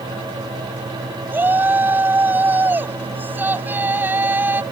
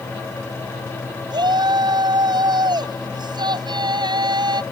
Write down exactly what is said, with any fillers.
(no speech)